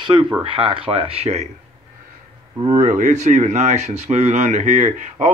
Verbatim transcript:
super high class shave. Really, it's even nice and smooth under here.